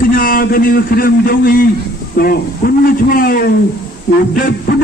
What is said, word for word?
Kanya gani kerem jawi, so kunu cuau udah